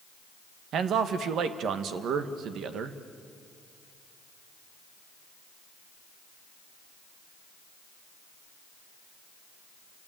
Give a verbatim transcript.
"Hands off if you like, John Silver," said the other.